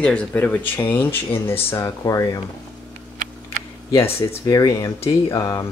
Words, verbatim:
There's a bit of a change in this uh, aquarium. Yes, it's very empty. Um,